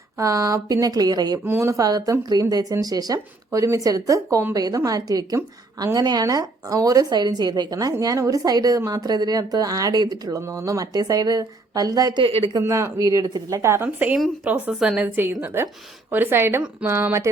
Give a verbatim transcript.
പിന്നെ ക്ലിയർ ചെയ്യും. മൂന്ന് ഭാഗത്തും ക്രീം തേച്ചതിന് ശേഷം ഒരുമിച്ചെടുത്ത് കോംബ് ചെയ്ത് മാറ്റി വെക്കും. അങ്ങനെയാണ് ഓരോ സൈഡും ചെയ്തേക്കുന്നത്. ഞാൻ ഒരു സൈഡ് മാത്രമേ ഇതിനകത്ത് ആഡ് ചെയ്തിട്ടുള്ളൂ തോന്നുന്നു. മറ്റേ സൈഡ് വലുതായിട്ട് എടുക്കുന്ന വീഡിയോ എടുത്തിട്ടില്ല. കാരണം സെയിം പ്രോസസ്സ് തന്നെ ഇത് ചെയ്യുന്നത്. ഒരു സൈഡും മറ്റേ